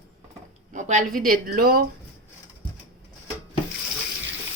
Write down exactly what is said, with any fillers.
On va le vider de l'eau.